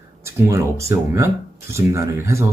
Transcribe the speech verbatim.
직공을 없애오면 두 집 나누기 해서